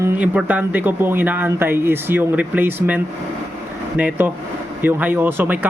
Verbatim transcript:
importante ko pong inaantay is yung replacement neto, yung Hyoso. May